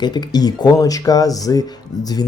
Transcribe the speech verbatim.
кепік і іконочка з дзвіночком.